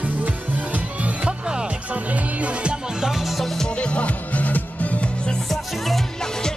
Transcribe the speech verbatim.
Hop là. Alexandrie, la montagne, ce sont des pas. Ce soir, c'est de la